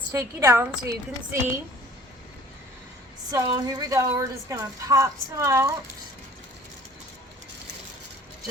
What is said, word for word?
Take you down so you can see. So here we go. We're just going to pop some out.